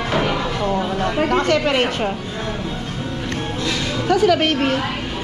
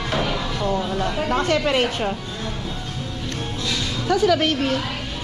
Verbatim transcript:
Oh, wala. Naka-separate siya. Saan sila, baby?